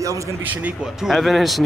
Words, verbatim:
The other one's gonna be Shaniqua. Evan and Shaniqua.